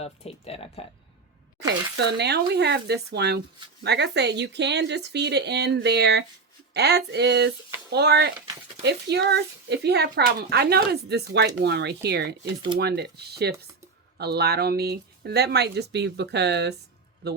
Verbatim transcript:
of tape that I cut. Okay, so now we have this one. Like I said, you can just feed it in there as is, or if you're if you have problem, I noticed this white one right here is the one that shifts a lot on me, and that might just be because the